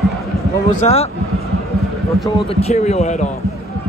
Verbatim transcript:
What was that? We're told to kill your head off.